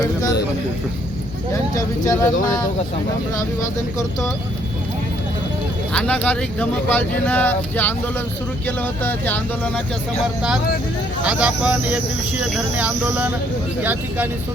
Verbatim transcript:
यांच्या विचारांना नम्र अभिवादन करतो. अनागारिक धम्मपालजीनं जे आंदोलन सुरू केलं होतं त्या आंदोलनाच्या समर्थनात आज आपण एक दिवसीय धरणे आंदोलन या ठिकाणी